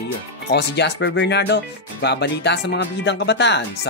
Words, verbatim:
Ako si Jasper Bernardo, nagbabalita sa mga bidang kabataan sa